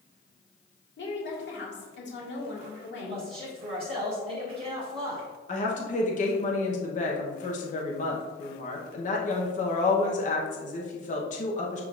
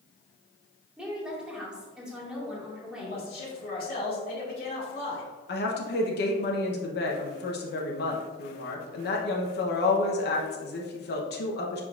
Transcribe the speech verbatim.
Mary left the house and saw no one on her way. We must shift for ourselves, and yet we cannot fly. I have to pay the gate money into the bank on the first of every month, he remarked, and that young feller always acts as if he felt too uppish